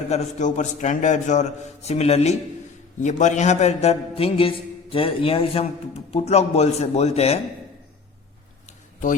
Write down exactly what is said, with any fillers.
कर उसके ऊपर स्टैंडर्ड्स और सिमिलरली ये पर यहाँ पर द थिंग इज यहाँ इसे हम पुट लॉक बोल से बोलते हैं। तो